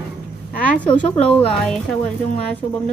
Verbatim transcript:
Đó, su xúc lưu rồi, sau rồi Xuân su bông nước.